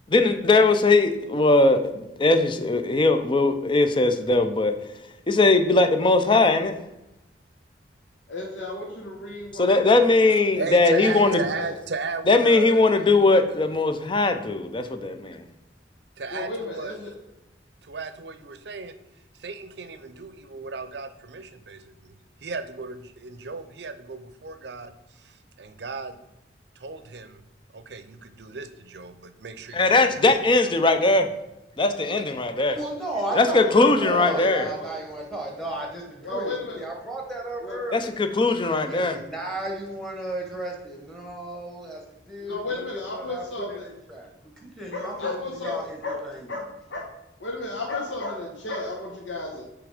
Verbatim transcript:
Then the devil say, well, that's just, he'll, well, it says the devil, but he say be like the Most High, ain't it? I want you to read. So that that means that he want to. That means he want to do what the Most High do. That's what that means. To add to what, to add to what you were saying, Satan can't even do evil without God's permission. Basically, he had to go to in Job. He had to go before God, and God told him, "Okay, you could do this to Job, but make sure." And that's that ends it right there. That's the ending right there. Well, no, that's the conclusion no, right there. No, no, no, I just no, I brought that up earlier. That's the conclusion right there. Now you want to address it? No, that's still. No, wait a minute. I put something. Continue. I put something. Wait a minute. I put something in the chat. I want you guys to